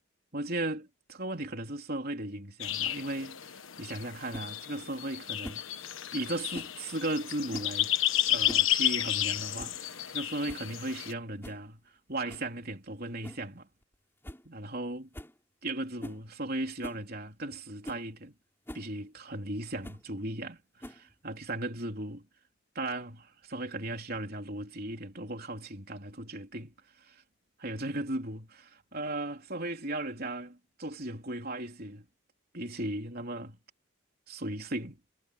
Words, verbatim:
我觉得这个问题可能是社会的影响吧，因为你想想看啊，这个社会可能以这四四个字母来呃去衡量的话，这个社会肯定会希望人家外向一点，多过内向嘛。然后第二个字母，社会希望人家更实在一点，比起很理想主义啊。然后第三个字母，当然社会肯定要需要人家逻辑一点，多过靠情感来做决定。还有这个字母，呃，社会需要人家做事有规划一些，比起那么随性。